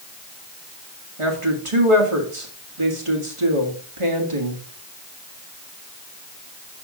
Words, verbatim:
After two efforts, they stood still, panting.